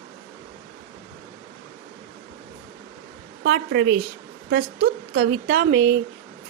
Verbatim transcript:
पाठ प्रवेश। प्रस्तुत कविता में